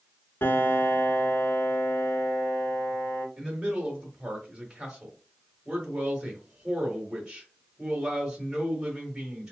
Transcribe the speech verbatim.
In the middle of the park is a castle, where dwells a horrible witch who allows no living being